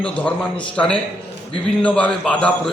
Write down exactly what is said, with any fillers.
ধর্মানুষ্ঠানে বিভিন্নভাবে বাধা